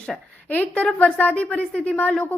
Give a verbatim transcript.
એક તરફ વરસાદી પરિસ્થિતિમાં લોકો